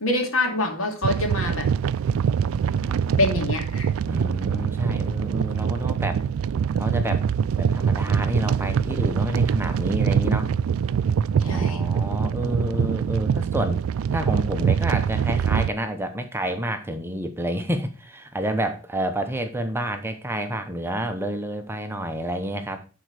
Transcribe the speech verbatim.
ไม่ได้คาดหวังว่าเขาจะมาแบบ เป็นอย่างเงี้ยใช่เออเราก็นึกว่าแบบเขาจะแบบแบบธรรมดาที่เราไปที่อื่นก็ไม่ได้ขนาดนี้อะไรอย่างนี้เนาะใช่อ๋อเออเออถ้าส่วนถ้าของผมเนี่ยก็อาจจะคล้ายๆกันนะอาจจะไม่ไกลมากถึงอียิปต์อะไรอาจจะแบบเออประเทศเพื่อนบ้านใกล้ๆภาคเหนือเลยเลยไปหน่อยอะไรเงี้ยครับ